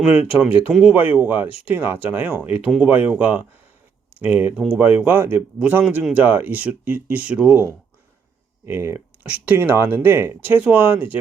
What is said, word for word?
오늘처럼 이제 동고바이오가 슈팅이 나왔잖아요. 이 동고바이오가 예, 동고바이오가 이제 무상증자 이슈 이, 이슈로 예, 슈팅이 나왔는데 최소한 이제